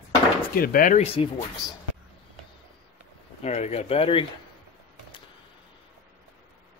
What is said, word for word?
Let's get a battery, see if it works. Alright, I got a battery.